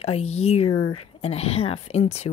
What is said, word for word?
a year and a half into